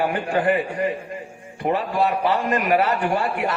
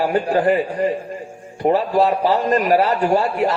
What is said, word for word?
मित्र है, थोड़ा द्वारपाल ने नाराज हुआ कि